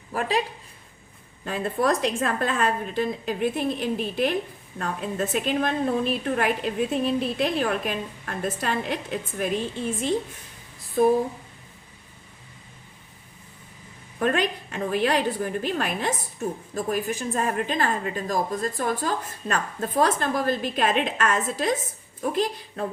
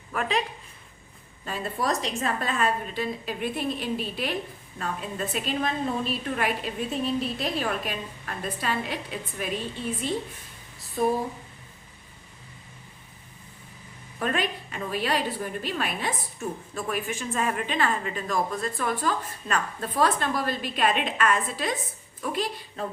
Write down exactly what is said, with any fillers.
Got it? Now in the first example I have written everything in detail. Now in the second one, no need to write everything in detail. You all can understand it. It's very easy. So alright, and over here it is going to be minus two. The coefficients I have written, I have written the opposites also. Now the first number will be carried as it is. Okay. Now